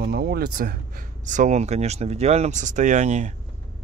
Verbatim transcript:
На улице салон, конечно, в идеальном состоянии.